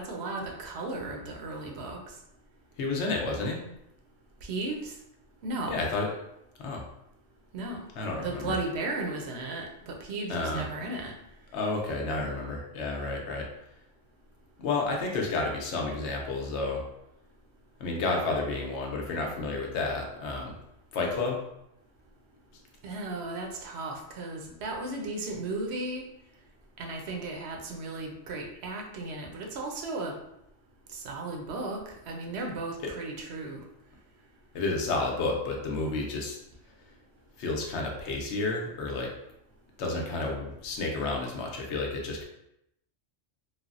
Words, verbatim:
That's a lot of the color of the early books. He was in it, wasn't he? Peeves? No. Yeah, I thought it... Oh. No. I don't remember. The Bloody Baron was in it, but Peeves uh, was never in it. Oh, okay. Now I remember. Yeah, right, right. Well, I think there's got to be some examples, though. I mean, Godfather being one, but if you're not familiar with that, um, Fight Club? Oh, that's tough, because that was a decent movie, and I think it had some really great acting in it, but it's also a solid book. I mean, they're both it, pretty true. It is a solid book, but the movie just feels kind of pacier, or like doesn't kind of snake around as much. I feel like it just